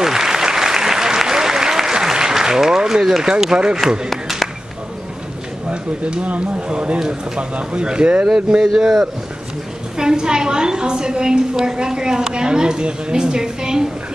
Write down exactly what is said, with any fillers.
Oh, Major Kang Farag ko. Get it, Major. From Taiwan, also going to Fort Rucker, Alabama, Mister Finn